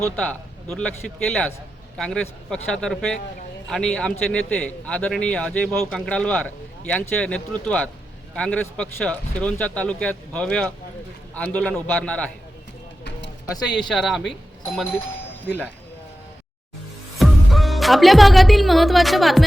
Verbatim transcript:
होता दुर्लक्षित केल्यास काँग्रेस पक्षातर्फे आणि आमचे नेते आदरणीय अजयभाऊ कंकडालवार यांच्या नेतृत्वात काँग्रेस पक्ष सिरोंचा तालुक्यात भव्य आंदोलन उभारणार आहे असे इशारा आम्ही संबंधित दिला आहे। आपल्या भागातील महत्त्वाच्या बातम्या